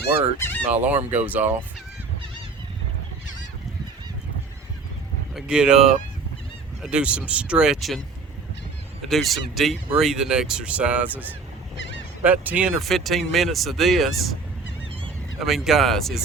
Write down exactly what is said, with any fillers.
work, my alarm goes off. I get up, I do some stretching, I do some deep breathing exercises. About ten or fifteen minutes of this. I mean, guys, is